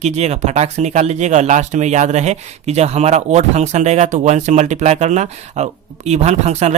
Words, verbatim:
कीजिएगा, फटाक से निकाल लीजिएगा। और लास्ट में याद रहे कि जब हमारा ओड फंक्शन रहेगा तो वन से मल्टीप्लाई करना, और इवन फंक्शन